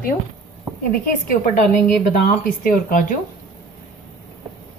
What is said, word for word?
हूँ। ये देखिए, इसके ऊपर डालेंगे बादाम, पिस्ते और काजू।